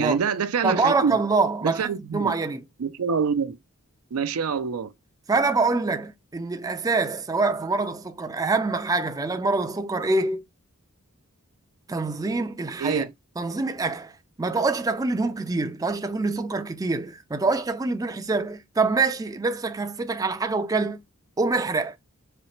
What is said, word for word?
يعني ده ده فعلا تبارك الله ما فيش معينين. ما شاء الله ما شاء الله. فانا بقول لك ان الاساس سواء في مرض السكر، اهم حاجه في علاج مرض السكر ايه؟ تنظيم الحياه، إيه؟ تنظيم الاكل. ما تقعدش تاكل لي دهون كتير، ما تقعدش تاكل لي سكر كتير، ما تقعدش تاكل لي بدون حساب. طب ماشي، نفسك هفتك على حاجه وكلت، قوم احرق.